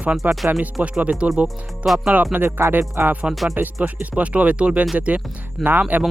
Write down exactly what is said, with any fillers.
Front পার্টটা আমি স্পষ্টভাবে তুলব। তো আপনারা আপনাদের কার্ডের ফ্রন্ট পার্টটা স্পষ্টভাবে তুলবেন যাতে নাম এবং